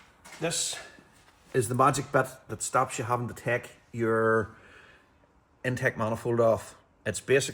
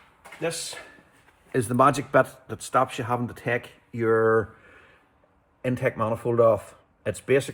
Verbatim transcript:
This is the magic bit that stops you having to take your intake manifold off. It's basically